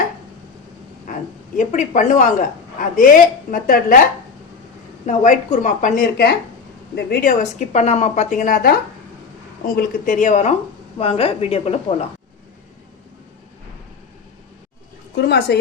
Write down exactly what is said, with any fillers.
எப்படி பண்ணுவாங்க அதே மெத்தட்ல நான் ஒயிட் குருமா பண்ணியிருக்கேன். இந்த வீடியோவை ஸ்கிப் பண்ணாமல் பார்த்தீங்கன்னா தான் உங்களுக்கு தெரிய வரும். வாங்க வீடியோக்குள்ளே போகலாம். குருமா செய்ய